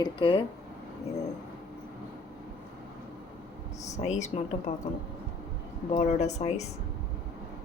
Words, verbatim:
இருக்குது. இது சைஸ் மட்டும் பார்க்கணும், பாலோட சைஸ்